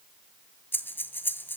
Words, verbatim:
(no speech)